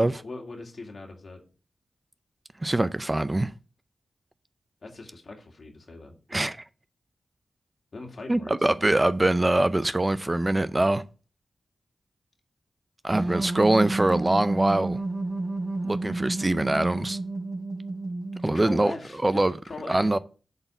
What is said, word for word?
What, what is Steven Adams at? Let's see if I can find him. That's disrespectful for you to say that. Let him fight for I've, I've been, I've been, uh, I've been scrolling for a minute now. I've been scrolling for a long while, looking for Steven Adams. Although there's no, although I know.